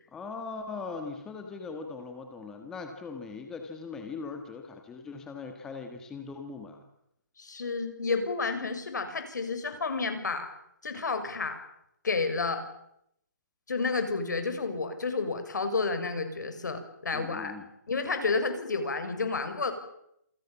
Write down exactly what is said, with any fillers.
哦，你说的这个我懂了，我懂了，那就每一个其实每一轮儿折卡其实就相当于开了一个新周目嘛。是也不完全是吧？他其实是后面把这套卡给了，就那个主角就是我，就是我操作的那个角色来嗯嗯嗯。玩，因为他觉得他自己玩已经玩过